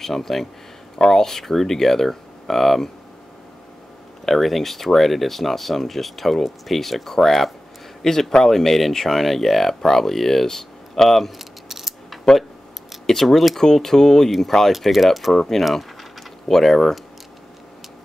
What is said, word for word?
something are all screwed together. Um, everything's threaded. It's not some just total piece of crap. Is it probably made in China? Yeah, it probably is. Um, but it's a really cool tool. You can probably pick it up for, you know, whatever,